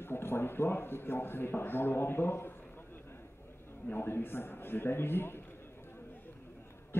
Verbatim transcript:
Pour trois victoires, qui était entraîné par Jean-Laurent Dubord, né en deux mille cinq, jeu de la musique.